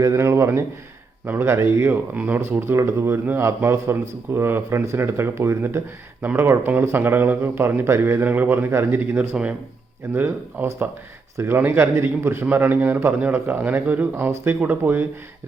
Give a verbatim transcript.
വേദനകൾ പറഞ്ഞ് നമ്മൾ കരയുകയോ നമ്മുടെ സുഹൃത്തുക്കളുടെ അടുത്ത് പോയിരുന്ന് ആത്മാർത്ഥ ഫ്രണ്ട്സ് ഫ്രണ്ട്സിൻ്റെ അടുത്തൊക്കെ പോയിരുന്നിട്ട് നമ്മുടെ കുഴപ്പങ്ങളും സങ്കടങ്ങളൊക്കെ പറഞ്ഞ് പരിവേദനകളൊക്കെ പറഞ്ഞ് കരഞ്ഞിരിക്കുന്ന ഒരു സമയം എന്നൊരു അവസ്ഥ. സ്ത്രീകളാണെങ്കിൽ കരഞ്ഞിരിക്കും, പുരുഷന്മാരാണെങ്കിൽ അങ്ങനെ പറഞ്ഞു കിടക്കുക. അങ്ങനെയൊക്കെ ഒരു അവസ്ഥയിൽ കൂടെ പോയി